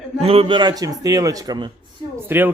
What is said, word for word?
Ну, выбирай чем, стрелочками. Стрелки.